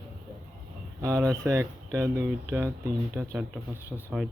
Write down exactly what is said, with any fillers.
আর আছে একটা, দুইটা, তিনটা, চারটা, পাঁচটা, ছয়টা।